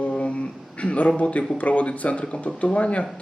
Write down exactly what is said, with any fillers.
роботи, яку проводить центр комплектування.